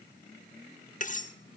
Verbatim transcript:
(no speech)